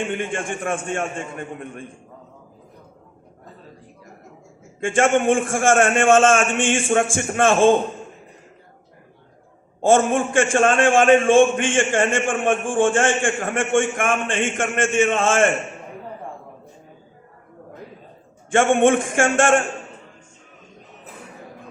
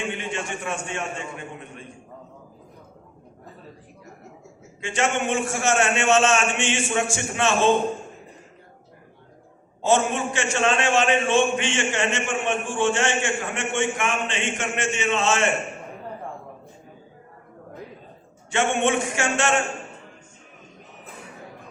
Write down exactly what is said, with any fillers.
मिली जैसी त्रासदियात देखने को मिल रही है कि जब मुल्क का रहने वाला आदमी ही सुरक्षित ना हो और मुल्क के चलाने वाले लोग भी ये कहने पर मजबूर हो जाए कि हमें कोई काम नहीं करने दे रहा है, जब मुल्क के अंदर